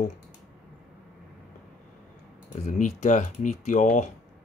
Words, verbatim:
There's the meter, meteor.